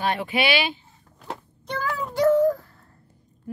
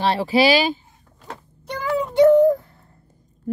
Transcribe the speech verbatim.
Rồi ok.